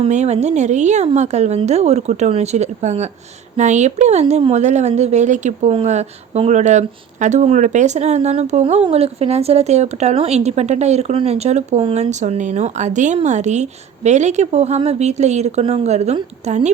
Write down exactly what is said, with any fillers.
வந்து நிறைய அம்மாக்கள் வந்து ஒரு குற்ற உணர்ச்சியில் இருப்பாங்க. நான் எப்படி வந்து முதல்ல வந்து வேலைக்கு போங்க, உங்களோட அது உங்களோட பேசனாக இருந்தாலும் போங்க, உங்களுக்கு ஃபினான்ஷியலாக தேவைப்பட்டாலும் இண்டிபெண்ட்டாக இருக்கணும்னு நினச்சாலும் போங்கன்னு சொன்னேனோ, அதே மாதிரி வேலைக்கு போகாமல் வீட்டில் இருக்கணுங்கிறதும் தனி